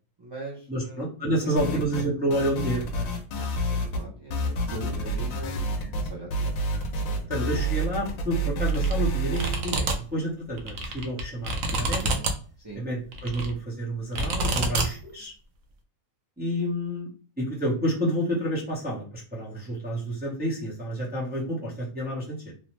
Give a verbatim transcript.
Mas, Mas pronto, hum, nessas alturas a gente não olha o dinheiro. pronto, e então depois aí começa a olhar dinheiro. Portanto, eu cheguei lá, fui por acaso na sala de dinheiro e tinha. Depois, entretanto, tive logo chamado a médica, a Sim, médica depois mandou-me fazer umas análises, um raio-x. E, hum, e então, depois quando voltei outra vez para a sala, para esperar os resultados do exame, daí sim, a sala já estava bem composta, já tinha lá bastante gente.